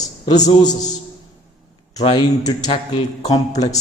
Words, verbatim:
resources, trying to tackle complex